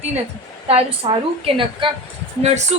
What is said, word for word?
નથી. તારું સારું કે નક્કા નડશું